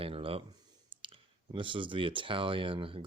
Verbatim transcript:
Paint it up. And this is the Italian